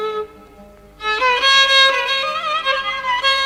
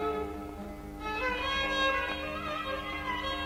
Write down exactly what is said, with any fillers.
(no speech)